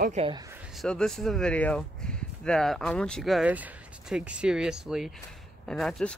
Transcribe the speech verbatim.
Okay, so this is a video that I want you guys to take seriously and not just